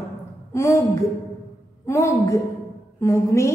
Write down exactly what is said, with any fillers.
Mug. Mug. Mug means